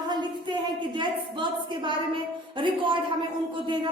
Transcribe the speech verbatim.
लिखते हैं कि डेथ्स बर्थ्स के बारे में रिकॉर्ड हमें उनको देना